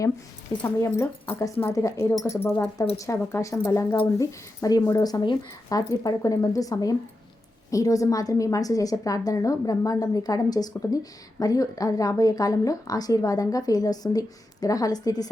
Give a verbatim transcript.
ఈ సమయంలో అకస్మాత్తుగా ఏదో ఒక శుభవార్త వచ్చే అవకాశం బలంగా ఉంది. మరియు మూడవ సమయం రాత్రి పడుకునే ముందు సమయం. ఈరోజు మాత్రం మీ మనసు చేసే ప్రార్థనను బ్రహ్మాండం రికార్డం చేసుకుంటుంది మరియు అది రాబోయే కాలంలో ఆశీర్వాదంగా ఫీల్ వస్తుంది. గ్రహాల స్థితి